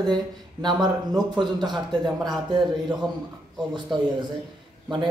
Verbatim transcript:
যে না আমার নখ পর্যন্ত কাটতে দেয়, আমার হাতের এইরকম অবস্থা হয়ে গেছে। মানে